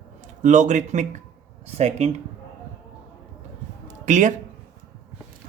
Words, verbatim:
logarithmic second. Clear?